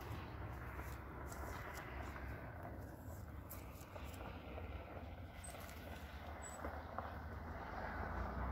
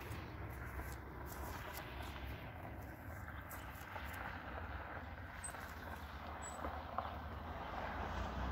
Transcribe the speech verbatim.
(no speech)